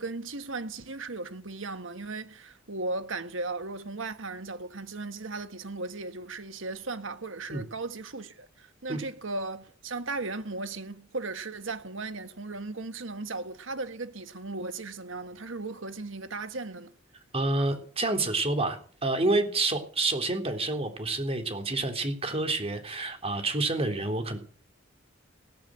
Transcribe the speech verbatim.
跟计算机是有什么不一样吗？因为我感觉啊，如果从外行人角度看，计算机它的底层逻辑也就是一些算法或者是嗯高级数学。那这嗯。个像大语言模型，或者是再宏观一点，从人工智能角度，它的这个底层逻辑是怎么样的？它是如何进行一个搭建的呢？呃，这样子说吧，呃，因为首首先本身我不是那种计算机科学啊、出身的人，我可能